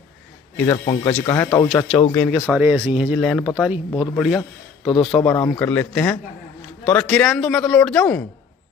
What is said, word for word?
इधर पंकज का है, ताऊ चाचा के इनके सारे ऐसे ही हैं जी। लैन पता रही बहुत बढ़िया। तो दोस्तों अब आराम कर लेते हैं। तो रखी रहने दो, मैं तो लौट जाऊं।